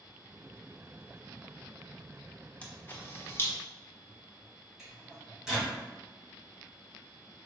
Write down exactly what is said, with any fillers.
(no speech)